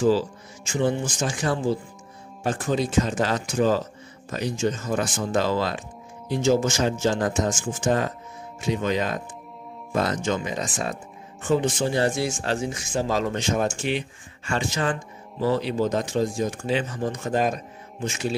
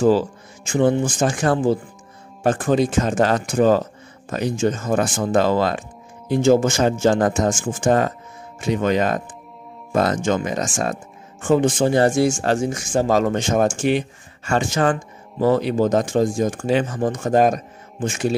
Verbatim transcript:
تو چنان مستحکم بود و کاری کرده عطر را به این جایها رسانده آورد. اینجا باشد جنت است گفته روایت به انجام می رسد. خب دوستان عزیز، از این قصه معلوم می شود که هرچند ما عبادت را زیاد کنیم همان قدر مشکلی